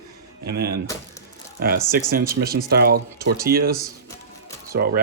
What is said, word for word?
And then uh, six inch mission style tortillas. So I'll wrap